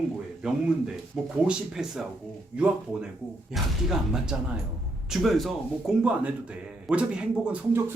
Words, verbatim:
거예요. 명문대 뭐 고시 패스하고 유학 보내고 야 끼가 안 맞잖아요. 주변에서 뭐 공부 안 해도 돼. 어차피 행복은 성적